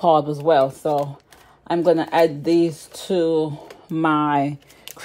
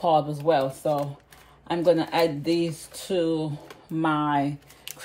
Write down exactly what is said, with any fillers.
tub as well. So I'm gonna add these to my